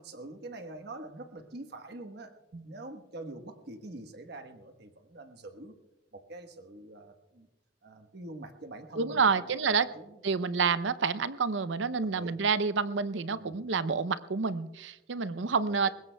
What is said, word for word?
Thật sự cái này phải nói là rất là chí phải luôn á. Nếu cho dù bất kỳ cái gì xảy ra đi nữa thì vẫn nên giữ một cái sự, ờ, ờ, cái gương mặt cho bản thân Đúng mình rồi, chính là đó, điều mình làm nó phản ánh con người mà, nó nên Hợp là lý. mình ra đi văn minh thì nó cũng là bộ mặt của mình, chứ mình cũng hông nên